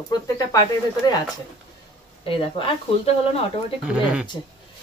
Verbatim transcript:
প্রত্যেকটা পার্টের ভেতরে আছে। এই দেখো, আর খুলতে হলো না, অটোমেটিক খুলে যাচ্ছে।